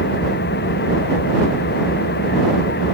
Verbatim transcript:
(no speech)